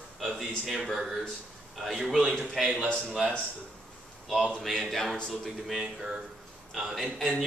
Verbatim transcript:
of these hamburgers, uh, you're willing to pay less and less. The law of demand, downward sloping demand curve, uh, and and